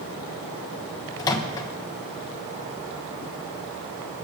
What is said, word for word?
(no speech)